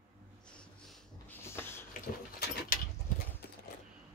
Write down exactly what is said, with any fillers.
(no speech)